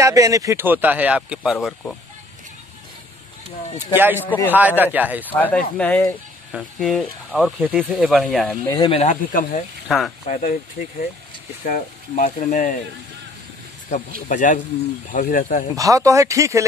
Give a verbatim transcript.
क्या बेनिफिट होता है आपके परवर को? क्या इसको फायदा क्या है? फायदा इसमें है कि और खेती से बढ़िया है, मेरे मेहनत भी कम है। हाँ, फायदा भी ठीक है। इसका मार्केट में इसका बाजार भाव भी रहता है। भाव तो है ठीक है।